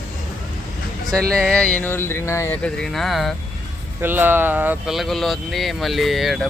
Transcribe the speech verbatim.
సర్లే ఎన్ని ఊర్లు తిరిగినా ఎక్కడ తిరిగినా పిల్ల పిల్ల గుళ్ళు అవుతుంది, మళ్ళీ